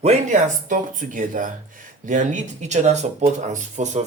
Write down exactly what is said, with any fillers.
When they are stuck together, they need each other's support and for